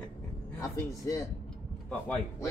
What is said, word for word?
I think it's here. But wait. wait.